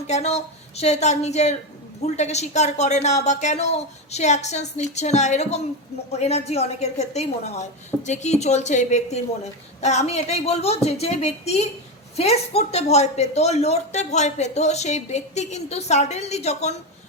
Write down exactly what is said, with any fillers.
কেন সে তার নিজের ভুলটাকে স্বীকার করে না বা কেন সে অ্যাকশনস নিচ্ছে না, এরকম এনার্জি অনেকের ক্ষেত্রেই মনে হয় যে কি চলছে এই ব্যক্তির মনে। তাই আমি এটাই বলবো যে যে ব্যক্তি ফেস করতে ভয় পেত, লড়তে ভয় পেত, সেই ব্যক্তি কিন্তু সাডেনলি যখন